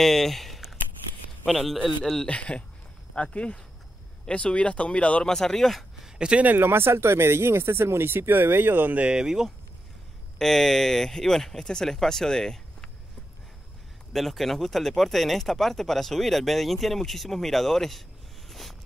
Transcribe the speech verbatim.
Eh, bueno, el, el, el, aquí es subir hasta un mirador más arriba. Estoy en el, lo más alto de Medellín. Este es el municipio de Bello donde vivo. Eh, y bueno, este es el espacio de, de los que nos gusta el deporte en esta parte para subir. El Medellín tiene muchísimos miradores.